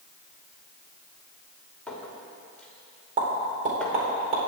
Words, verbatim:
(no speech)